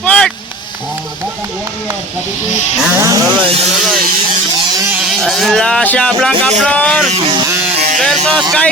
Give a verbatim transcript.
Support! Kaloloy, kaloloy. Ala siya, Blanca Flor versus Kay